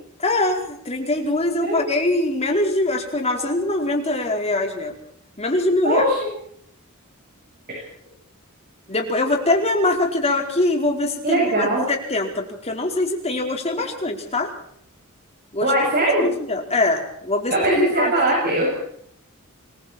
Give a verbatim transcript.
É, trinta e dois eu paguei menos de, acho que foi novecentos e noventa reais nele. Menos de mil reais. Depois, eu vou até ver a marca aqui dela aqui e vou ver se tem por setenta, porque eu não sei se tem. Eu gostei bastante, tá? Gostei bastante dela. É, vou ver se tem.